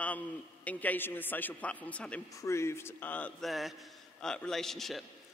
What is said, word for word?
um, engaging with social platforms had improved uh, their uh, relationship.